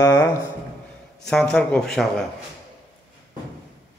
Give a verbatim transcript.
Santar qopşağı.